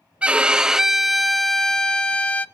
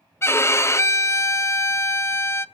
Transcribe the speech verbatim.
(no speech)